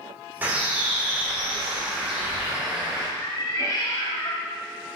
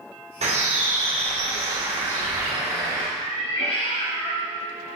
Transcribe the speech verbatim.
(no speech)